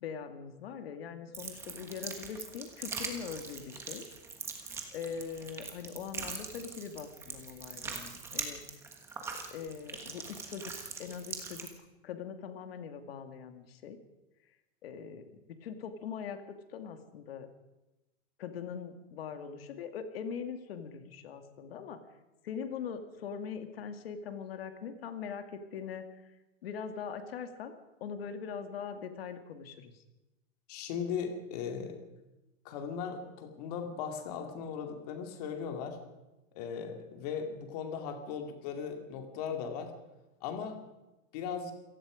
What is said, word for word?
beyazlığı var ya, yani sonuçta bu yaratılış değil, kültürün ördüğü bir şey. Eee, hani o anlamda tabii ki bir baskılama var yani. Hani eee, bu üç çocuk, en az üç çocuk kadını tamamen eve bağlayan bir şey. Eee, bütün toplumu ayakta tutan aslında kadının varoluşu ve ö emeğinin sömürülüşü aslında ama seni bunu sormaya iten şey tam olarak ne? Tam merak ettiğini biraz daha açarsan onu böyle biraz daha detaylı konuşuruz. Şimdi, eee, kadınlar toplumda baskı altına uğradıklarını söylüyorlar, eee, ve bu konuda haklı oldukları noktalar da var ama biraz